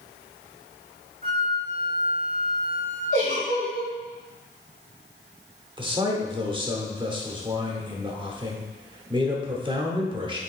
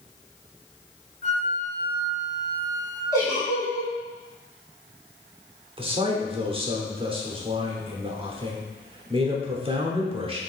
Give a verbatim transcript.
The sight of those seven vessels lying in the offing made a profound impression